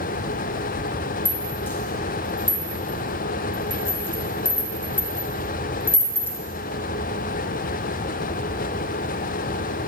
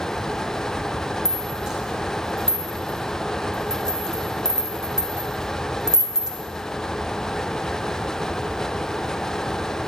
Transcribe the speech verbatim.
(no speech)